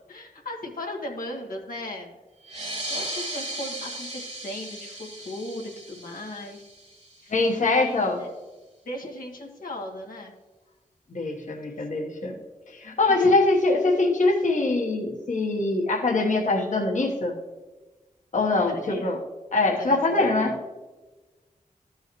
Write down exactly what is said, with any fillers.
Assim, fora as demandas, né? Todas as coisas acontecendo de futuro e tudo mais. Bem, certo? Deixa a gente ansiosa, né? Deixa, amiga, deixa. Oh, mas Juliana, você, você sentiu se, se a academia tá ajudando nisso? Ou não? Academia? Tipo, é, você tá fazendo, né?